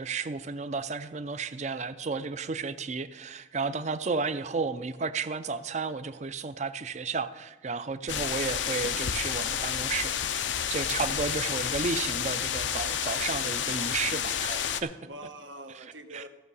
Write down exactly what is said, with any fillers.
十五分钟到三十分钟时间来做这个数学题，然后当他做完以后，我们一块儿吃完早餐，我就会送他去学校，然后之后我也会就去我们办公室，这个差不多就是我一个例行的这个早早上的一个仪式吧。哇，这个